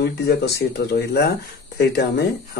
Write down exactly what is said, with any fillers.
दुईटी जाक सीट रहिला थेटा हमें